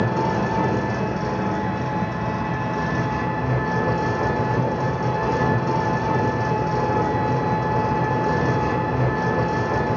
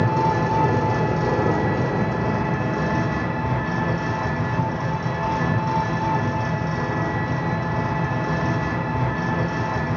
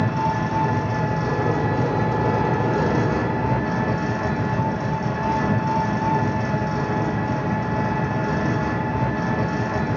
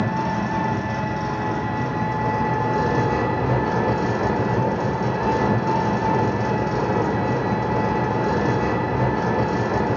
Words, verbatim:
(no speech)